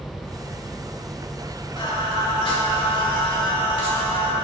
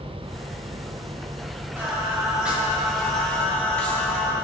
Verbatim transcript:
(no speech)